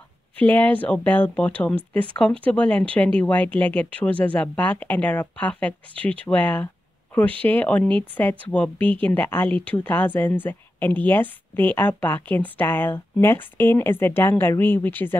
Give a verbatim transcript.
Flares or bell bottoms. This comfortable and trendy wide-legged trousers are back and are a perfect streetwear. Crochet or knit sets were big in the early two thousands, and yes, they are back in style. Next in is the dungaree, which is a